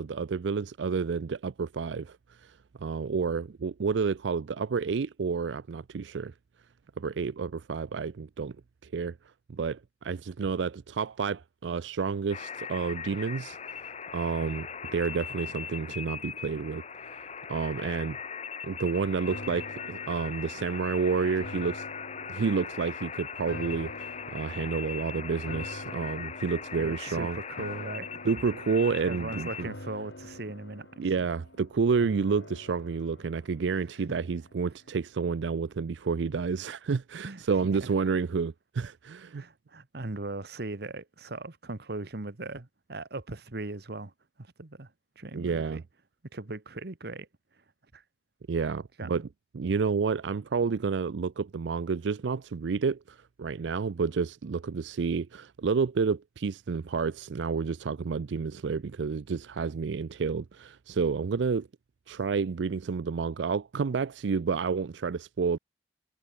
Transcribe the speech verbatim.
the other villains other than the upper five, uh, or what do they call it? The upper eight, or I'm not too sure. Upper eight, upper five, I don't care. But I just know that the top five uh, strongest uh, demons, um, they are definitely something to not be played with. Um, and the one that looks like um, the samurai warrior, he looks he looks like he could probably uh, handle a lot of business. Um, he looks very strong. Super cool, right? Super cool, and everyone's looking forward to seeing him in action. Yeah, the cooler you look, the stronger you look, and I could guarantee that he's going to take someone down with him before he dies. So I'm just wondering who. And we'll see the sort of conclusion with the uh, upper three as well after the dream yeah. movie, which will be pretty great. Yeah, yeah, but you know what? I'm probably gonna look up the manga, just not to read it right now, but just look up to see a little bit of pieces and parts. Now we're just talking about Demon Slayer because it just has me entailed. So I'm gonna try reading some of the manga. I'll come back to you, but I won't try to spoil